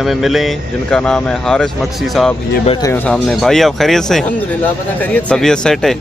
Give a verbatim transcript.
हमें मिले जिनका नाम है हारिस मक्सी साहब, ये बैठे हैं सामने। भाई आप खैरियत से? अल्हम्दुलिल्लाह, खैरियत से। तबीयत सेट है?